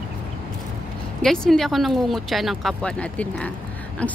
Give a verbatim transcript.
Guys, hindi ako nangungutya ng kapwa natin ha.